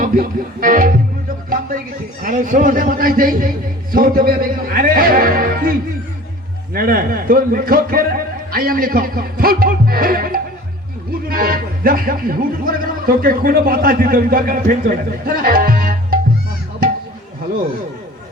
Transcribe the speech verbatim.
काम तरी गेছি আরে শোন বাতাই দেই সৌট বে আরে কি নেড়া তোর লেখকের আই এম লেখক যা হুড করে গেল তোকে কোন বাতাই দিতে দরকার ফেল চলে হ্যালো